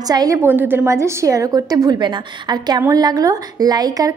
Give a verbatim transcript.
চাইলে বন্ধুদের মাঝে শেয়ারও করতে ভুলবে না। আর কেমন লাগলো লাইক আর